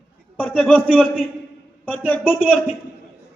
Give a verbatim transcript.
प्रत्येक वस्तीवरती, प्रत्येक बूथवरती